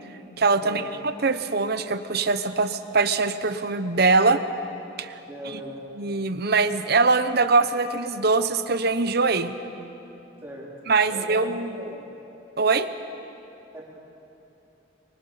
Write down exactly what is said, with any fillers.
que ela também ama perfume, acho que eu puxei essa pa paixão de perfume dela. Certo, E, mas ela ainda gosta daqueles doces que eu já enjoei. certo. Mas É, eu. Oi? é